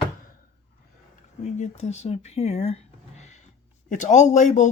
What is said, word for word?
We get this up here. It's all labeled